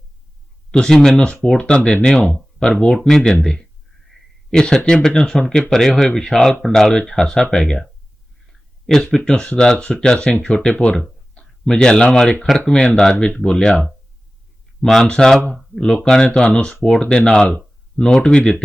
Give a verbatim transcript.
ਤੁਸੀਂ ਮੈਨੂੰ ਸਪੋਰਟ ਤਾਂ ਦਿੰਦੇ ਹੋ ਪਰ ਵੋਟ ਨਹੀਂ ਦਿੰਦੇ। ਇਹ ਸੱਚੇ ਬਚਨ ਸੁਣ ਕੇ ਭਰੇ ਹੋਏ ਵਿਸ਼ਾਲ ਪੰਡਾਲ ਵਿੱਚ ਹਾਸਾ ਪੈ ਗਿਆ। ਇਸ ਪਿੱਛੋਂ ਸਰਦਾਰ ਸੁੱਚਾ ਸਿੰਘ ਛੋਟੇਪੁਰ ਮਝੈਲਾਂ ਵਾਲੇ ਖੜਕਵੇਂ ਅੰਦਾਜ਼ ਵਿੱਚ ਬੋਲਿਆ, ਮਾਨ ਸਾਹਿਬ, ਲੋਕਾਂ ਨੇ ਤੁਹਾਨੂੰ ਸਪੋਰਟ ਦੇ ਨਾਲ ਨੋਟ ਵੀ ਦਿੱਤੇ